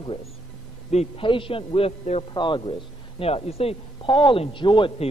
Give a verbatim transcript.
progress. Be patient with their progress. Now, you see, Paul enjoyed people.